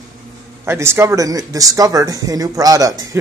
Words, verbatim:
I discovered a new, discovered a new product.